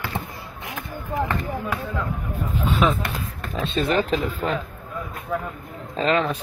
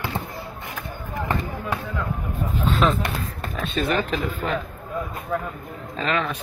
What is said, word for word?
عشان زي التليفون انا